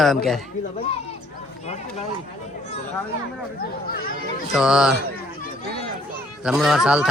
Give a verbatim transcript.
એમ કે તો રમણવાર ચાલુ